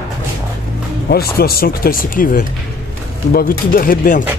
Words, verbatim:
Olha a situação que tá isso aqui, velho. O bagulho tudo arrebenta.